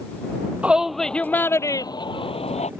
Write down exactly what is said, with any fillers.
Of the humanities.